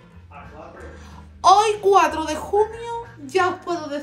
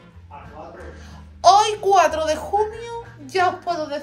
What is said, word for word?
Hoy, cuatro de junio, ya os puedo decir